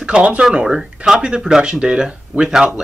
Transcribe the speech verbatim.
The columns are in order. Copy the production data without